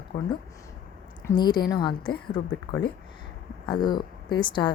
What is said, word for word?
ಹಾಕ್ಕೊಂಡು ನೀರೇನು ಹಾಕದೆ ರುಬ್ಬಿಟ್ಕೊಳ್ಳಿ. ಅದು ಪೇಸ್ಟ್